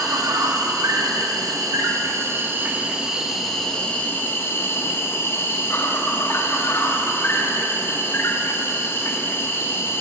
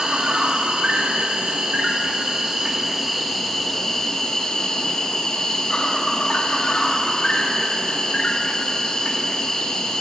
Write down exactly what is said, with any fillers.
(no speech)